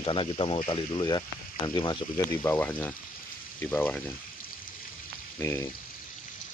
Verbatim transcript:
Karena kita mau tali dulu ya, nanti masuknya di bawahnya, di bawahnya. Nih,